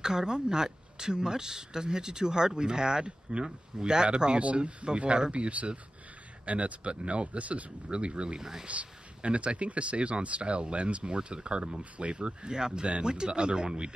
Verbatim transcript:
Cardamom, not too much, doesn't hit you too hard. We've no. had no. We've that had problem before. We've had abusive, and it's, but no, this is really, really nice. And it's, I think the Saison style lends more to the cardamom flavor yeah. than the other one we did.